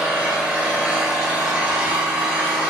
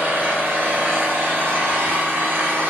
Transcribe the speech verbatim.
(no speech)